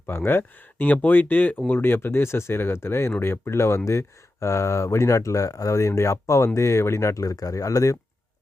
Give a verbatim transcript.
இருப்பாங்க. நீங்கள் போயிட்டு உங்களுடைய பிரதேச செயலகத்தில் என்னுடைய பிள்ளை வந்து வெளிநாட்டில், அதாவது என்னுடைய அப்பா வந்து வெளிநாட்டில் இருக்கார், அல்லது